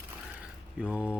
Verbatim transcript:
요